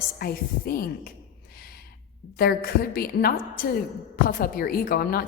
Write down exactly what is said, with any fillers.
I think there could be, not to puff up your ego, I'm not